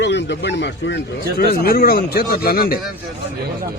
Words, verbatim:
దబ్బండి మా స్టూడెంట్ మీరు కూడా చేస్తారు అనండి.